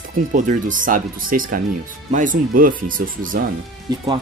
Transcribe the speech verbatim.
com o poder do sábio dos seis caminhos, mais um buff em seu Suzano e com a